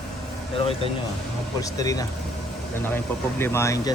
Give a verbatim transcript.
Pero kita nyo, mga upholstery na. Wala na kayong paproblemahin dyan.